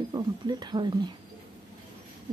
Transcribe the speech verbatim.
Complete হয়নি।